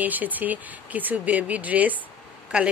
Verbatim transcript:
এসেছি কিছু baby dress